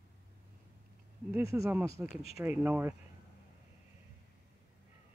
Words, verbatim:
This is almost looking straight north.